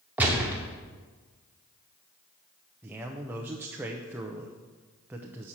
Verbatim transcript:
The animal knows its trade thoroughly, but it does